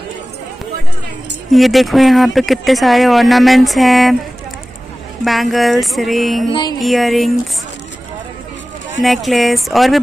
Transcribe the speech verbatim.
ये देखो यहाँ पे कितने सारे ऑर्नामेंट्स हैं, बैंगल्स, रिंग, इयररिंग्स, नेकलेस और भी